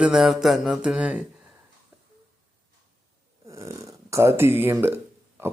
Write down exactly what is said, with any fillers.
ഒരു നേരത്തെ അന്നത്തിന് കാത്തിരിക്കേണ്ട